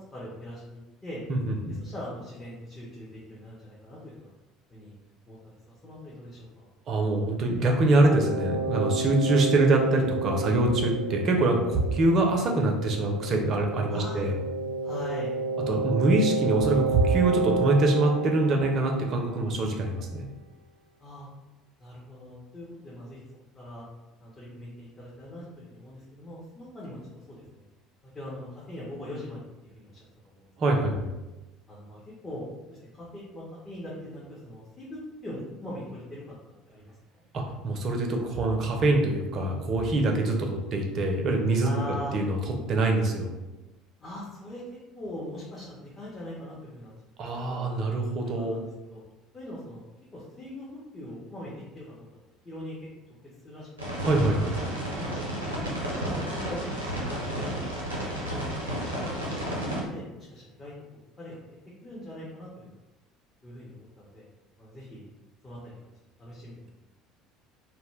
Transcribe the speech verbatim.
カルを減らしに行って、で、そしたらもう自然と集中できるようになるんじゃないかなというかふうに思ったんですが、そのあたりどうでしょうか？あ、もう本当に逆にあれですね、あの、集中してるであったりとか、作業中って結構なんか呼吸が浅くなってしまう癖があるありまして、あ、はい。あとは無意識におそらく呼吸をちょっと止めてしまってるんじゃないかなっていう感覚も正直ありますね。ああ、なるほど。ということで、まあ、ぜひそこから、あの、取り組めていただけたらなというふうに思うんですけども、その他にもちょっとそうですね、先ほどあの、カフェインは午後よじまでっていうふうにおっしゃってたと思うんですけども、はいはいはい。あの、まあ、結構、そうですね、カフェまあ、カフェインだけでなく、その、水分補給をこまめに取れてるかとかってありますか？あ、もうそれで言うと、このカフェインというか、コーヒーだけずっと取っていて、いわゆる水とかっていうあのを取ってないんですよ。あ、ああ、それ結構もしかしたらでかいんじゃないかなというふうなちょっと気がああ、なるほしてしまったんど。ですけど、というのもその、結構水分補給をこまめにできてるかどうかって疲労に結構直結するらしくて、はいはいはい。まあ、そのカフェインがあの、体を動かしていないと、あの、まあ、そういった状態なので、もしかしたら意外とこう疲れが減ってくるんじゃないかなといういうふうに思ったので、あの、ぜひそのあたりとかちょっと試してみてください。